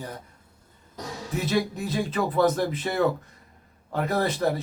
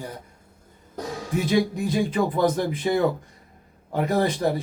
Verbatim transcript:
Ya. Diyecek diyecek çok fazla bir şey yok. Arkadaşlar